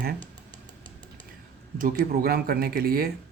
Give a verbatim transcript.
हैं जो कि प्रोग्राम करने के लिए